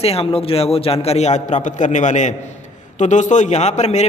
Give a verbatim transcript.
से हम लोग जो है वो जानकारी आज प्राप्त करने वाले हैं। तो दोस्तों यहाँ पर मेरे